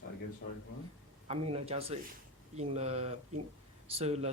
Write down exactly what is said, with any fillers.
Again, sorry, what? I mean, just in the in so the